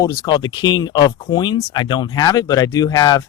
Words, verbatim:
It's called the King of Coins. I don't have it, but I do have